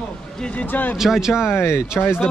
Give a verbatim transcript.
Chai chai. Chai is the